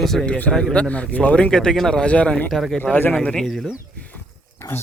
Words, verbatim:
flowering అయితే రాజారాణి రాజనందిని